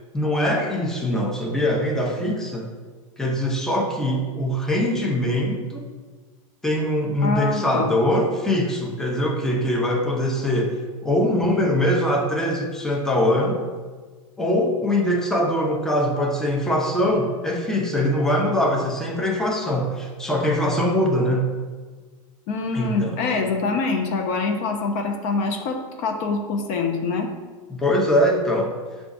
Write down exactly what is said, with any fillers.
Não é isso, não, sabia? Renda fixa quer dizer só que o rendimento tem um um Ah, indexador fixo. Quer dizer o quê? Que ele vai poder ser ou um número mesmo a treze por cento ao ano, ou o indexador, no caso, pode ser a inflação, é fixa, ele não vai mudar, vai ser sempre a inflação. Só que a inflação muda, né? hum, Então, é, exatamente. Agora a inflação parece estar mais de quatorze por cento, né? pois é, então.